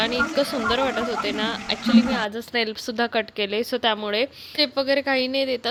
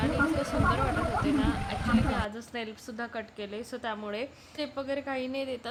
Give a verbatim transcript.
आणि इतकं सुंदर वाटत होते ना. ॲक्च्युली मी आजच नेल्ससुद्धा कट केले, सो त्यामुळे टिप वगैरे काही नाही देतात.